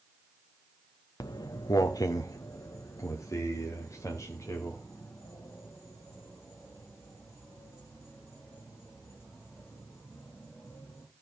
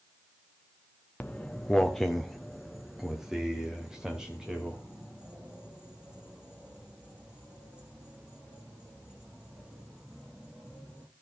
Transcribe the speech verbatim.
walking with the extension cable.